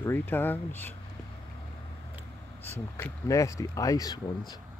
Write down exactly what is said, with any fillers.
Three times. Some nasty ice ones.